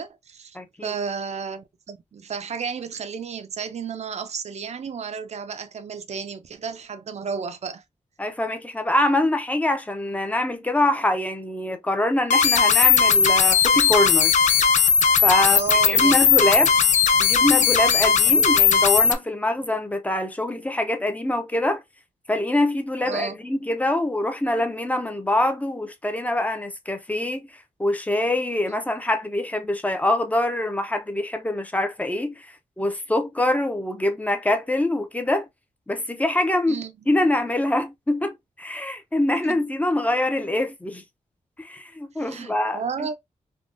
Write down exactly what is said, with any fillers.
ف... اكيد. فحاجة يعني بتخليني بتساعدني ان انا افصل يعني وارجع بقى اكمل تاني وكده لحد ما اروح بقى. اي فاهمك. احنا بقى عملنا حاجة عشان نعمل كده، ح- يعني قررنا ان احنا هنعمل كوفي كورنر. اه فجبنا جامد. دولاب جبنا دولاب قديم، يعني دورنا في المخزن بتاع الشغل فيه حاجات قديمة وكده، فلقينا فيه دولاب اه قديم كده، ورحنا لمينا من بعض واشترينا بقى نسكافيه وشاي، مثلا حد بيحب شاي اخضر، ما حد بيحب مش عارفة ايه، والسكر، وجبنا كاتل وكده. بس في حاجة م- أمم. نسينا نعملها ان احنا نسينا نغير القفل. ف اه